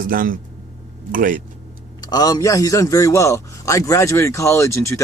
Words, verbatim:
done great. Um, yeah, he's done very well. I graduated college in two thousand